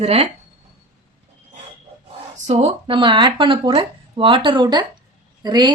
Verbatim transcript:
so நம்ம add பண்ண போகிற வாட்டரோட ரேஞ்ச்